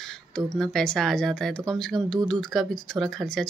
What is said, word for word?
तो उतना पैसा आ जाता है, तो कम से कम दूध दूध का भी तो थोड़ा खर्चा